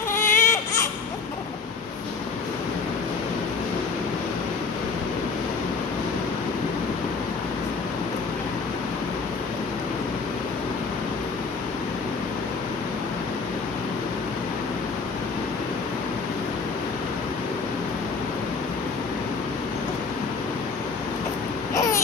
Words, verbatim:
(no speech)